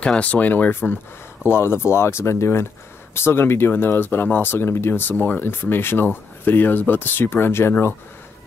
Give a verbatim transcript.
kind of swaying away from a lot of the vlogs I've been doing. I'm still going to be doing those, but I'm also going to be doing some more informational videos about the Supra in general.